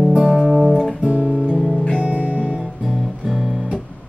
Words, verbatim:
(no speech)